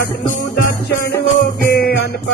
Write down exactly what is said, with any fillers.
ਨੂੰ ਦਰਸ਼ਨ ਹੋ ਗਏ।